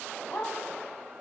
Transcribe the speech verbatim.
(no speech)